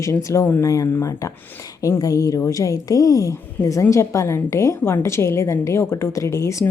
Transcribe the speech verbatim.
కండిషన్స్లో ఉన్నాయన్నమాట. ఇంకా ఈరోజు అయితే నిజం చెప్పాలంటే వంట చేయలేదండి. ఒక టూ త్రీ డేస్